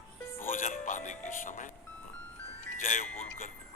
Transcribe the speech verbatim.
भोजन पाने के समय जय बोलकर